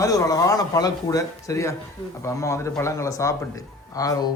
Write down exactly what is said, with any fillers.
மாதிரி ஒரு அழகான பழக்கூட சரியா. அப்போ அம்மா வந்துட்டு பழங்களை சாப்பிட்டு ஆ